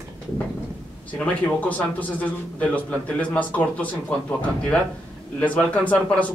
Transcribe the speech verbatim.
Si no me equivoco, Santos es de los planteles más cortos en cuanto a cantidad. ¿Les va a alcanzar para su